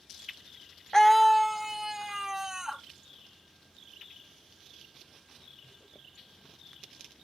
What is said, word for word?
(no speech)